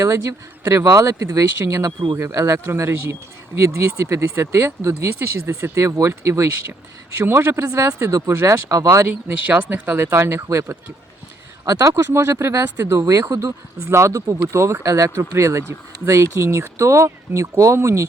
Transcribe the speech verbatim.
приладів тривале підвищення напруги в електромережі від двохсот п'ятдесяти до двохсот шістдесяти вольт і вище, що може призвести до пожеж, аварій, нещасних та летальних випадків. А також може привести до виходу з ладу побутових електроприладів, за які ніхто нікому нічого